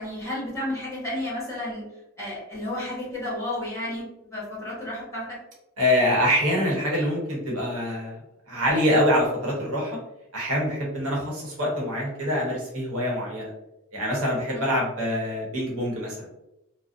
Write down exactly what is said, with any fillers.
يعني هل بتعمل حاجة تانية مثلًا آآ اللي هو حاجة كده واو يعني في فترات الراحة بتاعتك؟ آآ أحيانًا الحاجة اللي ممكن تبقى عالية أوي على فترات الراحة، أحيانًا باحب إن أنا أخصّص وقت معيّن كده أمارس فيه هواية معيّنة، يعني مثلًا باحب إمم. ألعب بينج بونج مثلًا.